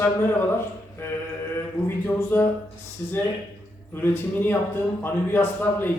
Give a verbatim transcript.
Merhabalar, ee, bu videomuzda size üretimini yaptığım anubiaslarla ilgili